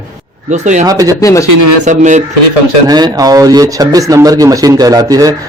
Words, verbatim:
दोस्तों यहाँ पे जितनी मशीनें हैं सब में थ्री फंक्शन है और ये छब्बीस नंबर की मशीन कहलाती है।